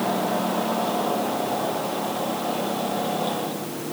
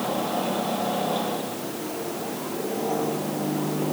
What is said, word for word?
(no speech)